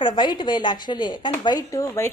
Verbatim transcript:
ఇక్కడ వైట్ వేయాలి యాక్చువల్లీ, కానీ వైట్ వైట్